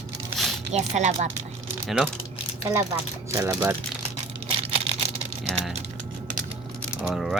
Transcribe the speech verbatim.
Yes, salabat. Ano? Salabat. Salabat. Yan. Alright.